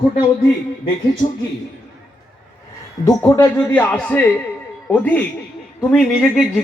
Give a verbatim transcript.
দুঃখটা অধিক, দেখেছো কি? দুঃখটা যদি আসে অধিক, তুমি নিজেকে